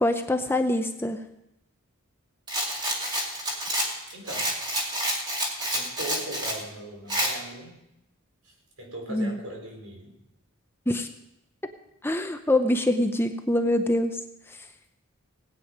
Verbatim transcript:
Pode passar a lista. Então, tentou roubar o meu namorado, tentou fazer a cor gay nele. Ô, bicha ridícula, meu Deus.